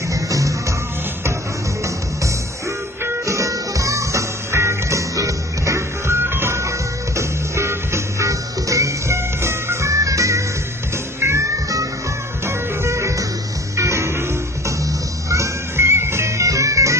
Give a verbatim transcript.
(no speech)